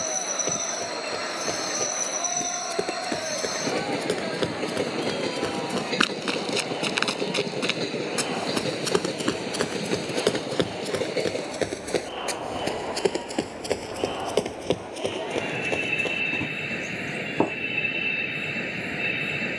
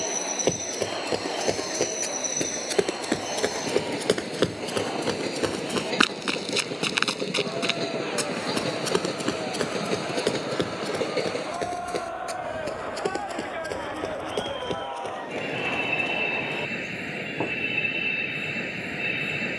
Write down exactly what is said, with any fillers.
(no speech)